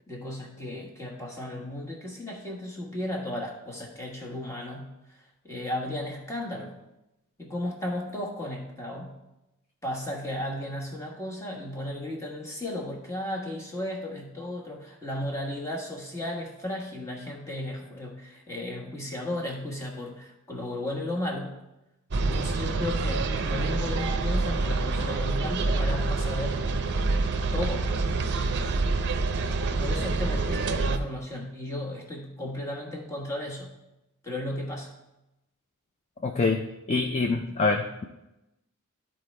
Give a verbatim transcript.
de cosas que, que han pasado en el mundo y que si la gente supiera todas las cosas que ha hecho el humano, eh, habrían escándalo. Y como estamos todos conectados, pasa que alguien hace una cosa y pone el grito en el cielo porque, ah, que hizo esto, que esto otro. La moralidad social es frágil, la gente es eh, enjuiciadora, enjuicia por, por lo bueno y lo malo. Entonces yo creo que lo mismo de la piensa que la persona para saber todo. Por eso es que me gusta la información y yo estoy completamente en contra de eso, pero es lo que pasa. Ok, y, y a ver,